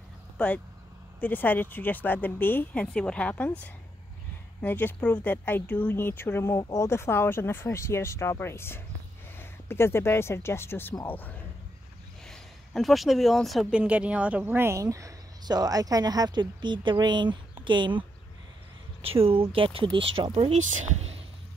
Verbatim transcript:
but we decided to just let them be and see what happens. And it just proved that I do need to remove all the flowers on the first year strawberries because the berries are just too small. Unfortunately, we also been getting a lot of rain, so I kind of have to beat the rain game to get to these strawberries.